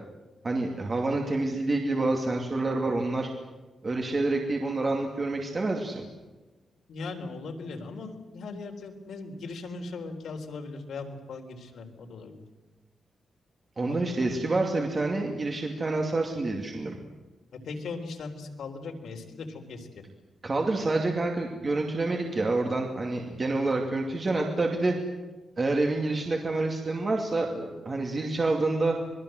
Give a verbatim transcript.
Hani havanın temizliği ile ilgili bazı sensörler var. Onlar öyle şeyler ekleyip onları anlık görmek istemez misin? Yani olabilir ama her yerde ne bileyim, girişe mirişe belki asılabilir veya mutfağa girişine o da olabilir. Ondan işte eski varsa bir tane girişe bir tane asarsın diye düşündüm. E peki onun işlemcisi kaldıracak mı? Eski de çok eski. Kaldır sadece kanka görüntülemelik ya. Oradan hani genel olarak görüntüleyeceksin. Hatta bir de eğer evin girişinde kamera sistemi varsa hani zil çaldığında